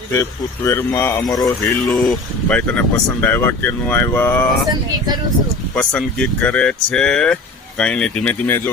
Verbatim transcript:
ફૂટવેરમાં અમારો હીલો ભાઈ તને પસંદ આવ્યા કે ન આવ્યા? પસંદગી કરું છું. પસંદગી કરે છે. કઈ નહીં, ધીમે ધીમે જો